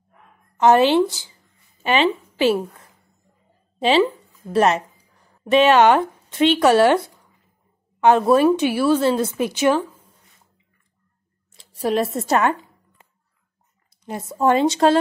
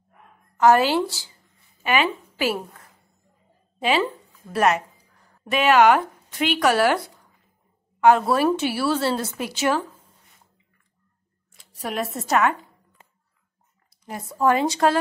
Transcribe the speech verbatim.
orange and pink. Then black. There are three colors are going to use in this picture. So let's start. Let's orange color.